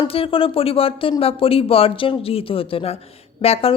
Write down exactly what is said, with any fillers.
মন্ত্রের কোনো পরিবর্তন বা পরিবর্জন গৃহীত হতো না। ব্যাকরণ